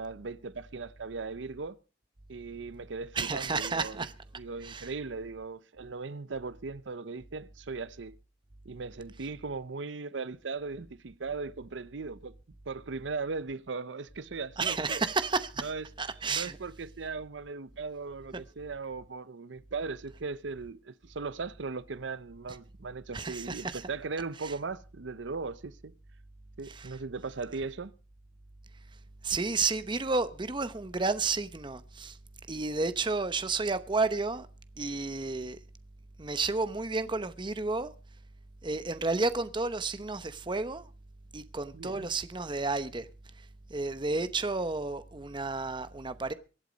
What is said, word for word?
veinte páginas que había de Virgo y me quedé flipando. digo, digo, increíble, digo, el noventa por ciento de lo que dicen soy así. Y me sentí como muy realizado, identificado y comprendido. Por, por primera vez dijo, es que soy así. No es, no es porque sea un maleducado o lo que sea, o por mis padres, es que es el, es, son los astros los que me han, me han, me han hecho así. Y empecé a creer un poco más, desde luego, sí, sí, sí. No sé si te pasa a ti eso. Sí, sí, Virgo, Virgo es un gran signo. Y de hecho yo soy Acuario y me llevo muy bien con los Virgo, eh, en realidad con todos los signos de fuego y con todos los signos de aire. Eh, de hecho, una, una pareja